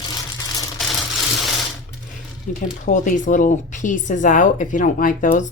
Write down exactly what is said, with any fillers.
You can pull these little pieces out if you don't like those.